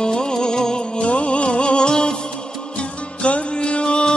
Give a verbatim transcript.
Of, kar